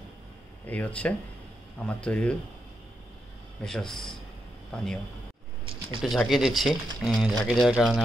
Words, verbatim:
এই হচ্ছে আমার তৈরি ভেষজ পানীয়। একটু ঝাঁকিয়ে দিচ্ছি, ঝাঁকিয়ে দেওয়ার কারণে